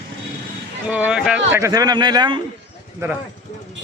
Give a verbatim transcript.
ও একটা একটা seven up নিলাম দাদা।